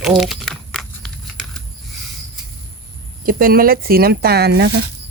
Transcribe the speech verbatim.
โอ๊กจะเป็นเมล็ดสีน้ำตาลนะคะ